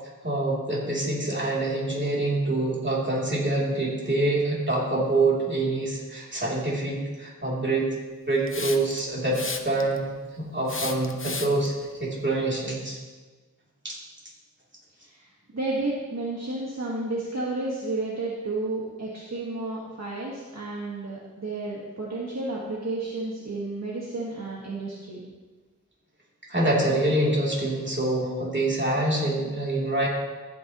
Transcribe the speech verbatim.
uh, physics and engineering to uh, consider. Did they uh, talk about any s- scientific uh, breath, breakthroughs that come uh, from those explanations? They did mention some discoveries related to extremophiles and uh, their potential applications in medicine and industry. And that's a really interesting. So these has in uh, in